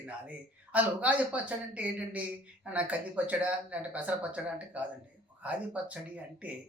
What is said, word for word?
తినాలి. అసలు ఉగాది పచ్చడి అంటే ఏంటండి? నా కంది పచ్చడా అంటే పెసర పచ్చడా అంటే కాదండి. ఉగాది పచ్చడి అంటే